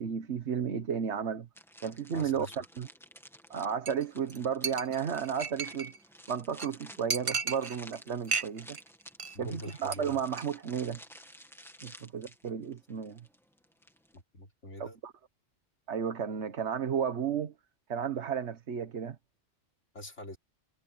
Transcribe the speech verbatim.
في في فيلم إيه تاني عمله؟ كان في فيلم اللي عسل هو اسود. بتاع عسل أسود برضه يعني أها أنا عسل أسود بانتقده فيه شوية بس برضه من الأفلام الكويسة. كان في برضه فيلم عمله مع الفيلم محمود حميدة مش متذكر الاسم. محمود لو حميدة. أيوه كان كان عامل هو أبوه كان عنده حالة نفسية كده. آسف على